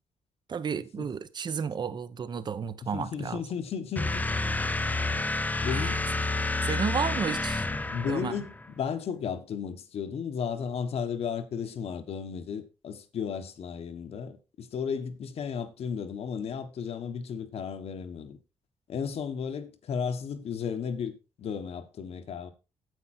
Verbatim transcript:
Tabii bu çizim olduğunu da unutmamak lazım. Evet. Senin var mı hiç Benim dövmen? ilk ben çok yaptırmak istiyordum. Zaten Antalya'da bir arkadaşım var dövmeci. Stüdyo açtılar yerinde. İşte oraya gitmişken yaptırayım dedim ama ne yaptıracağıma bir türlü karar veremiyordum. En son böyle kararsızlık üzerine bir dövme yaptırmaya karar verdim.